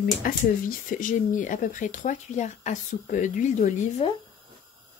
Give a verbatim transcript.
Mais à feu vif, j'ai mis à peu près trois cuillères à soupe d'huile d'olive.